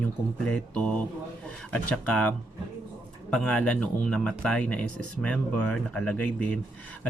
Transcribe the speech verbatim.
yung kumpleto at saka pangalan noong namatay na S S member nakalagay din, at